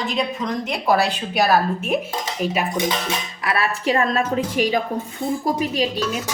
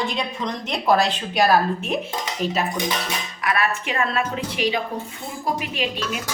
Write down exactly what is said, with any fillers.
জিরে ফোড়ন দিয়ে কড়াইশুঁটি আর আলু দিয়ে এইটা করেছি। আর আজকে রান্না করেছি এইরকম ফুলকপি দিয়ে ডিমের